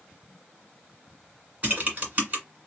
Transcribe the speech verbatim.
(no speech)